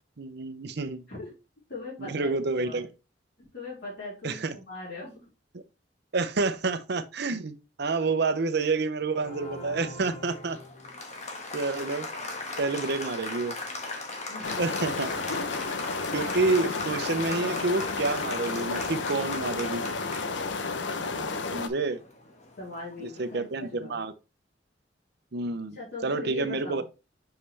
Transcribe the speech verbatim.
हम्म, तुम्हें पता मेरे है को तो तुम वही लग तुम्हें पता है तुम कुमार हो। हाँ वो बात भी सही है कि मेरे को आंसर पता है। चलो तो पहले ब्रेक मारेगी वो। क्योंकि क्वेश्चन में ही है कि वो क्या मारेगी ना कि कौन मारेगी। समझे। सवाल में ही इसे पता कहते हैं चल रहा है। दिमाग। हम्म अच्छा, तो मैं चलो ठीक है तुझे मेरे को। बताऊं।